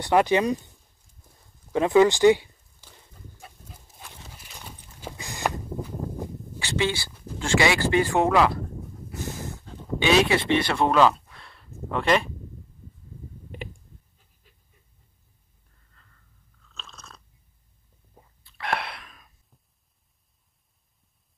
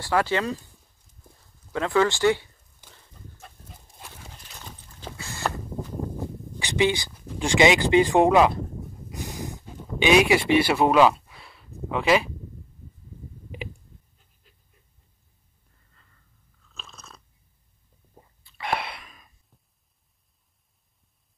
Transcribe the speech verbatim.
Snart hjemme. Hvordan føles det? Spis. Du skal ikke spise fugler. Ikke spise fugler. Okay?